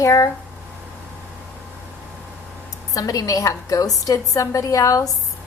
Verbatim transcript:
here. Somebody may have ghosted somebody else.